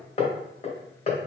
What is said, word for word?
(no speech)